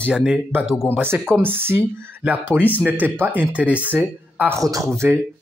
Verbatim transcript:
Diane Badogomba. C'est comme si la police n'était pas intéressée à retrouver